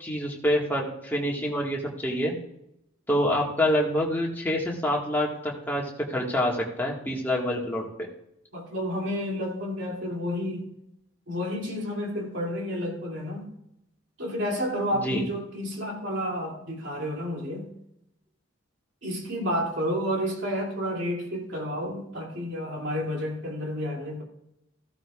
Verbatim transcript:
चीज़ उस पर फिनिशिंग और ये सब चाहिए, तो आपका लगभग छः से सात लाख तक का इस पे खर्चा आ सकता है बीस लाख वाले प्लॉट पे। मतलब हमें लगभग या फिर वही वही चीज हमें फिर पड़ रही है लगभग, है ना? तो फिर ऐसा करो, आप जी। ये जो तीस लाख वाला आप दिखा रहे हो ना मुझे, इसकी बात करो और इसका यार थोड़ा रेट फिक्स करवाओ ताकि जो हमारे बजट के अंदर भी आ जाए।